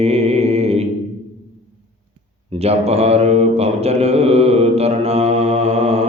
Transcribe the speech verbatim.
ਜਪ ਹਰ ਭਵ ਜਲ ਤਰਨਾ।